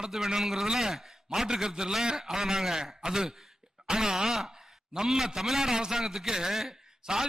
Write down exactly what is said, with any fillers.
நடத்த வேண்டும்ங்கிறதுல மாற்று கருத்து இல்லை. அதை நாங்க அது ஆனா நம்ம தமிழ்நாடு அரசாங்கத்துக்கு